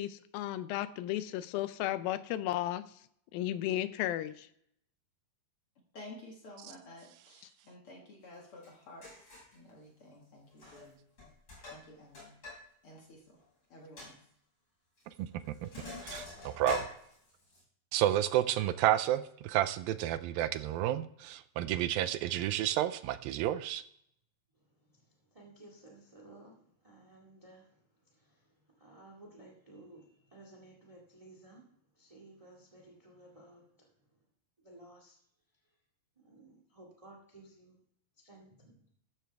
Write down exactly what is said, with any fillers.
Um, Doctor Lisa, so sorry about your loss, and you be encouraged. Thank you so much. And thank you guys for the hearts and everything. Thank you, Drew. Thank you, Emma. And Cecil. Everyone. No problem. So let's go to Mikasa. Mikasa, good to have you back in the room. Want to give you a chance to introduce yourself. Mike is yours. Thank you, Cecil. And uh, I would like to resonate with Lisa. She was very true about the loss. And hope God gives you strength